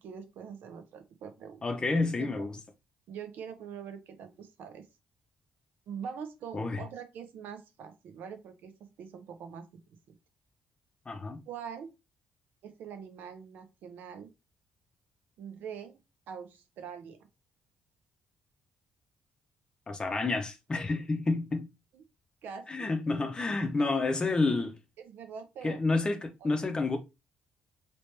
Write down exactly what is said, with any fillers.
y después hacerme otro tipo de preguntas. Ok, sí, me Pero gusta. yo quiero primero ver qué tanto sabes. Vamos con Uy, otra que es más fácil, ¿vale? Porque esta se te hizo un poco más difícil. ajá. ¿Cuál es el animal nacional de Australia? Las arañas. Casi. No, no, es el, Es verdad, ¿qué? pero No es el, ca- no es el canguro.